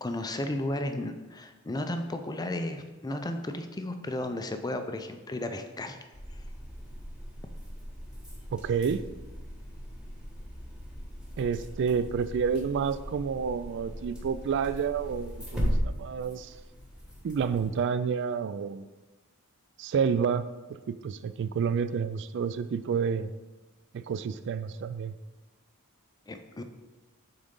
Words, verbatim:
conocer lugares no, no tan populares, no tan turísticos, pero donde se pueda, por ejemplo, ir a pescar. Ok. Este, ¿prefieres más como tipo playa o te gusta más la montaña o selva? Porque pues aquí en Colombia tenemos todo ese tipo de ecosistemas también. Eh,